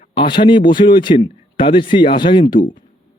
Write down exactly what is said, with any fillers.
আশা নিয়ে বসে রয়েছেন, তাদের সেই আশা কিন্তু